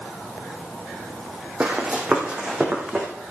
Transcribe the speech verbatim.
(no speech)